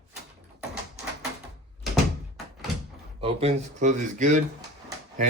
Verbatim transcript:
Opens, closes good.